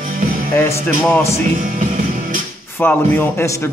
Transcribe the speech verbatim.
Aston Marcy. Follow me on Instagram.